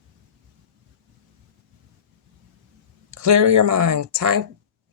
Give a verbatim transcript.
Clear your mind. Time